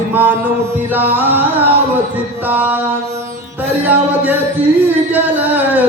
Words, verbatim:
मानव तिला चित्ता तरी अवघ्याची गेलं